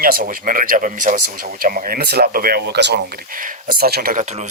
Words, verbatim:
ሰዎች መረጃ በሚሰበስቡ ሰዎች አማካኝነት ስለ አበበ ያወቀ ሰው ነው እንግዲህ እሳቸውን ተከትሎ